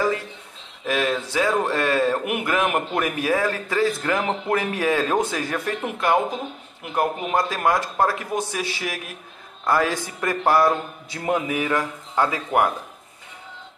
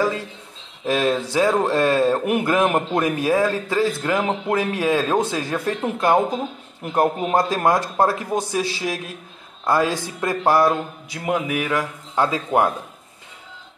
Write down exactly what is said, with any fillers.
é, zero, é, um grama por ml, três gramas por ml, ou seja, é feito um cálculo, um cálculo matemático para que você chegue a esse preparo de maneira adequada.